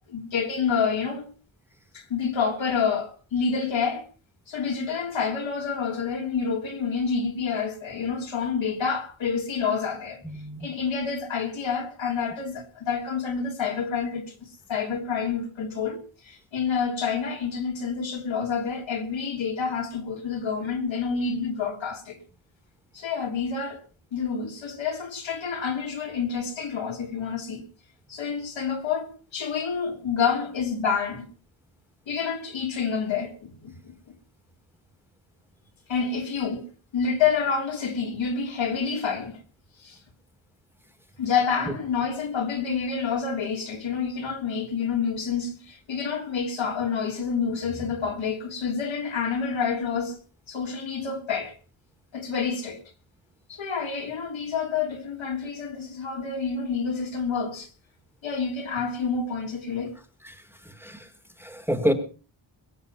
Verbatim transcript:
getting uh, you know the proper uh, legal care. So digital and cyber laws are also there. In European Union, G D P R is there. You know, strong data privacy laws are there. In India, there's I T Act, and that is that comes under the cybercrime cont- cybercrime control. In uh, China, internet censorship laws are there. Every data has to go through the government, then only it will be broadcasted. So yeah, these are the rules. So there are some strict and unusual, interesting laws if you want to see. So in Singapore, chewing gum is banned. You cannot eat chewing gum there. And if you litter around the city, you'll be heavily fined. Japan, noise and public behavior laws are very strict. You know, you cannot make, you know, nuisance. You cannot make so- uh, noises and nuisance in the public. Switzerland, animal right laws, social needs of pet. It's very strict. So yeah, y- you know, these are the different countries, and this is how the you know legal system works. Yeah, you can add few more points if you like. Okay.